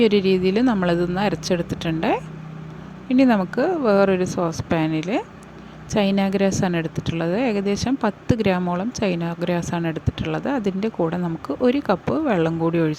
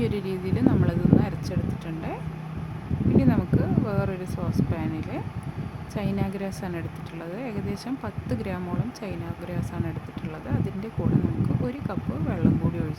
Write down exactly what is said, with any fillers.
ഈ ഒരു രീതിയിൽ നമ്മളിതൊന്ന് അരച്ചെടുത്തിട്ടുണ്ട്. ഇനി നമുക്ക് വേറൊരു സോസ് പാനിൽ ചൈന ഗ്രാസാണ് എടുത്തിട്ടുള്ളത്. ഏകദേശം പത്ത് ഗ്രാമോളം ചൈന ഗ്രാസാണ് എടുത്തിട്ടുള്ളത്. അതിൻ്റെ കൂടെ നമുക്ക് ഒരു കപ്പ് വെള്ളം കൂടി ഒഴിച്ച്